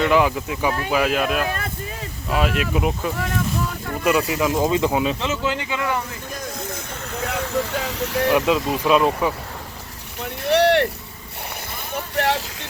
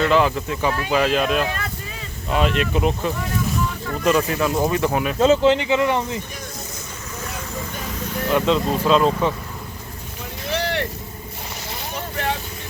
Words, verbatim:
ਜਿਹੜਾ ਅੱਗ ਤੇ ਕਾਬੂ ਪਾਇਆ ਜਾ ਰਿਹਾ। ਆ ਇੱਕ ਰੁੱਖ ਉਧਰ ਅਸੀਂ ਤੁਹਾਨੂੰ ਉਹ ਵੀ ਦਿਖਾਉਂਦੇ। ਚਲੋ ਕੋਈ ਨਹੀਂ, ਕਰੋ ਆਰਾਮ ਨਹੀਂ। ਇੱਧਰ ਦੂਸਰਾ ਰੁੱਖ।